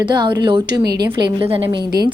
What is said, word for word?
ഇത് ആ ഒരു ലോ ടു മീഡിയം ഫ്ലെയിമിൽ തന്നെ മെയിൻറ്റെയിൻ